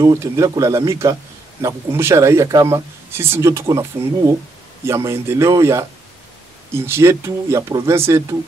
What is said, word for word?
utaendelea kulalamika na kukumbusha raia kama sisi ndio tuko na funguo ya maendeleo ya nchi yetu, ya province yetu